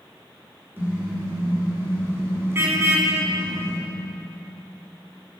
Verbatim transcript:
(no speech)